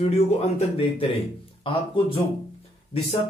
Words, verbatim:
Video को अंत तक देखते रहें। आपको जो दिशा